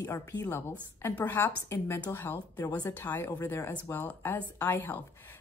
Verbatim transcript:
E R P levels. And perhaps in mental health, there was a tie over there as well as eye health.